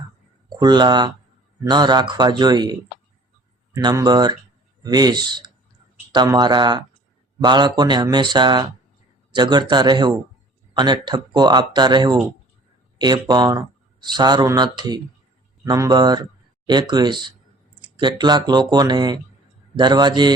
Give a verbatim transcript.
ખુલ્લા ન રાખવા જોઈએ. નંબર વીસ, તમારા બાળકોને હંમેશા ઝઘડતા રહેવું અને ઠપકો આપતા રહેવું એ પણ સારું નથી. નંબર એકવીસ, કેટલાક લોકોને દરવાજે